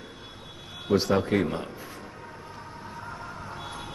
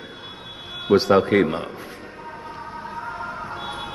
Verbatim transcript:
wouldst thou keep, Muff?